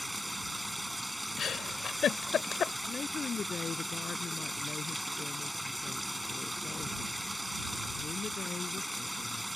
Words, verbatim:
Later in the day, the gardener might lay his performance and say, in the day was